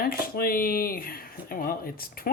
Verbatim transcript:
Actually, well, it's twenty.